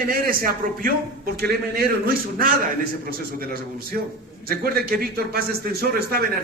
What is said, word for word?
El M N R se apropió porque el M N R no hizo nada en ese proceso de la revolución. Recuerden que Víctor Paz Estenssoro estaba en